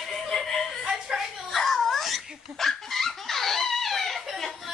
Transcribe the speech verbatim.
I tried to laugh.